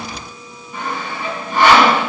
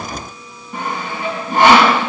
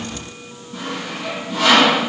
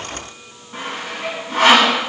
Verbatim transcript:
(no speech)